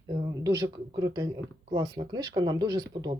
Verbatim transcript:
Дуже крута, класна книжка, нам дуже сподобалася.